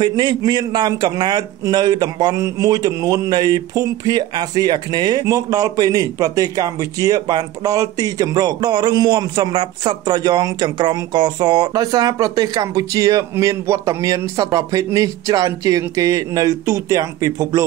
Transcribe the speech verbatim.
เหตุนี้มีนามกับนาในดับบอลมวยจำนวนในพุ่มเพียอาเซียคเนมกดอลไปนี่ประเทศกัมพูชีบานดอลตีจำโรกดอเรื่องม่วมสำหรับสัตรยองจังกรมกอซอโดยซาประเทศกัมพูชีมีนวัตเมียนสัตว์ประเภทนี้จานเจียงเกในตู้เตียงปีพบโล